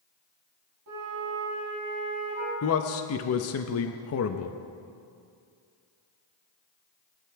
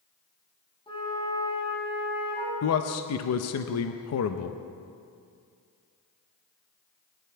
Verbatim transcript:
To us, it was simply horrible.